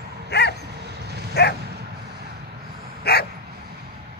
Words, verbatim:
(no speech)